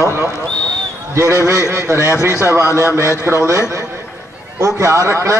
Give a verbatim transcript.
ਜਿਹੜੇ ਵੀ ਰੈਫਰੀ ਸਾਹਿਬਾਨ ਆ ਮੈਚ ਕਰਾਉਂਦੇ ਉਹ ਖਿਆਲ ਰੱਖਣਾ।